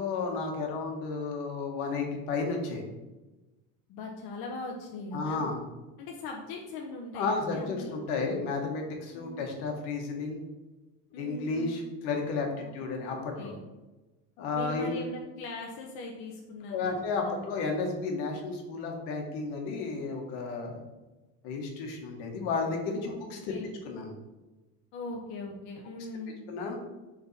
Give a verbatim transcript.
నాకు around one eighty పైనొచ్చాయి. అబ్బా! చాలా బా వచ్చినియి ఆ! గదా! అంటే సబ్జెక్ట్స్ ఏమన్నా ఆ! ఉంటాయా అండి అందులో? సబ్జెక్ట్స్ ఉంటాయి. మ్యాథమెటిక్స్, టెస్ట్ ఆఫ్ రీజనింగ్, హ్మ్. ఇంగ్లీష్, క్లరికల్ యాప్టిట్యూడ్ అని ఓకే. అప్పట్లో. మీరు ఆహ్, మరి ఇవి ఏమైనా క్లాసెస్ అయి తీసుకున్నారా అంటే అప్పట్లో వాటికి? NSB national school of banking అని ఒక ఇన్‌స్టిట్యూషన్ ఉండేది. వాళ్ళ దగ్గర నుంచి బుక్స్ ఓకే. తెప్పించుకున్నాను. ఓకే. ఓకే. బుక్స్ హ్మ్. తెప్పించుకున్నాను.